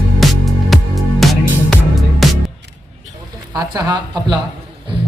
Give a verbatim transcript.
आजचा हा आपला